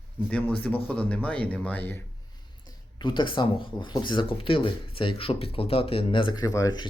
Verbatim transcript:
Диму з димоходу немає, немає. Тут так само хлопці закоптили, це якщо підкладати, не закриваючи